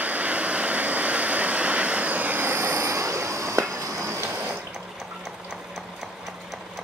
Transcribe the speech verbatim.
(no speech)